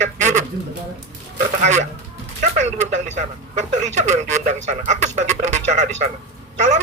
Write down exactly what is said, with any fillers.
berbahaya. Siapa yang diundang di sana? dokter Richard loh yang diundang di sana. Aku sebagai pembicara di sana. Kalau